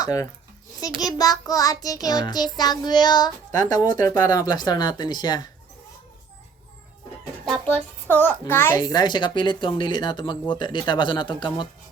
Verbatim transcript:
Water. Sige ba ko at Uchi sa grill? Tanta water para ma-plaster natin siya. Tapos po, guys. Okay, grabe siya kapilit kung dili na ito mag-water. Dito baso na itong kamot.